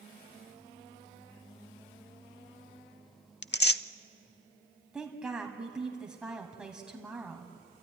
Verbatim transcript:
Thank God we leave this vile place tomorrow.